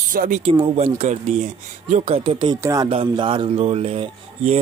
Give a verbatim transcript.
सभी के मुंह बंद कर दिए। जो कहते थे इतना दमदार रोल है, ये